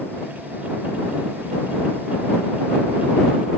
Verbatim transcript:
(no speech)